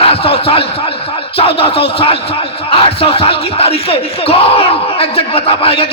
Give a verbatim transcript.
सौ साल, चौदह सौ साल, आठ सौ साल की तारीखें कौन एग्जैक्ट बता पाएगा?